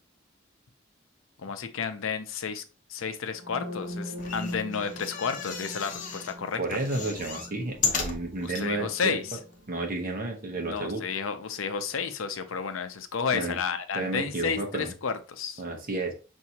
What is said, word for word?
¿Cómo así que andén seis, seis tres cuartos? Es andén nueve tres cuartos. Esa es la respuesta Por correcta. eso se llama así. De Usted dijo nueve seis. No, yo dije nueve, se lo No, usted aseguro. dijo, usted dijo seis, socio, pero bueno, eso escojo esa, Bueno, la, la entonces me andén seis equivoco, tres pero cuartos. así es.